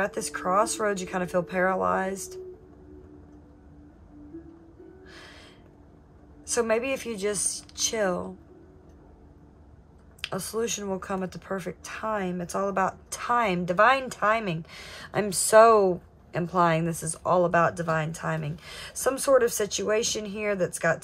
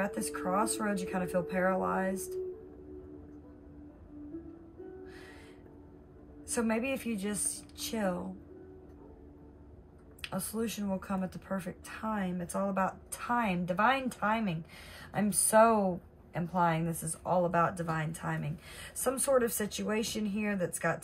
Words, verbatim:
At this crossroads, you kind of feel paralyzed. So maybe if you just chill, a solution will come at the perfect time. It's all about time, divine timing. I'm so implying this is all about divine timing. Some sort of situation here that's got